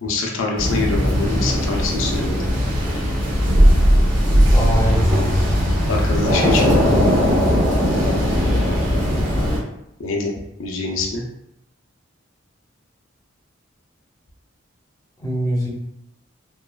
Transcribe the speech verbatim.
Mısır tarlasına giriyorlar. Mısır tarlasını sürüyorlar. Arkada da şey çalıyor. Neydi müziğin ismi? Müzik